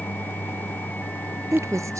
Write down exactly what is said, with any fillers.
It was